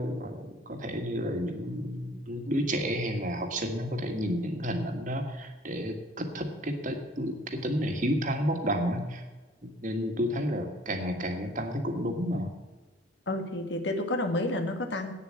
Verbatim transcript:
có thể như là những đứa đứa trẻ hay là học sinh nó có thể nhìn những hình ảnh đó để kích thích cái t cái tính này hiếu thắng bốc đồng á, nên tôi thấy là càng ngày càng gia tăng thấy cũng đúng mà. Ừ, thì thì tôi tôi có đồng ý là nó có tăng.